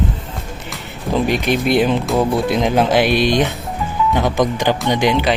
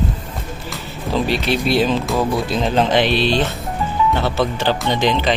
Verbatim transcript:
Itong B K B M ko buti na lang ay nakapag drop na din.